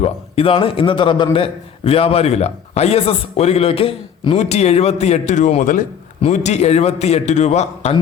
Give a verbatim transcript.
രൂപ. ഇതാണ് ഇന്നത്തെ റബ്ബറിന്റെ വ്യാപാരി വില. ഐ എസ് എസ് ഒരു കിലോയ്ക്ക് നൂറ്റി എഴുപത്തി എട്ട് രൂപ മുതൽ നൂറ്റി എഴുപത്തി എട്ട് രൂപ